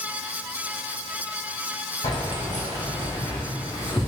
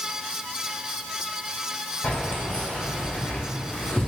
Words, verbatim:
(no speech)